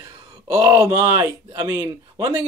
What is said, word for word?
Oh my! I mean, one thing